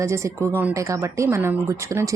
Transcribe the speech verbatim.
ఎక్కువగా ఉంటాయి కాబట్టి మనం గుచ్చుకున్న